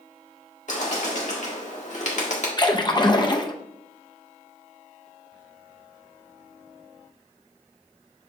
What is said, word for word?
(no speech)